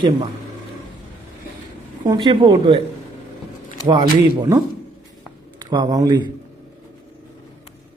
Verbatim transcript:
ဖြစ်မှာခွန်ဖြစ်ဖို့အတွက်ဟွာလေးပေါ့နော်ဟွာပေါင်းလေး